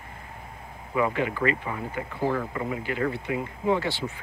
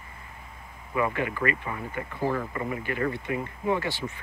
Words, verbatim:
Well, I've got a grapevine at that corner, but I'm going to get everything. Well, I got some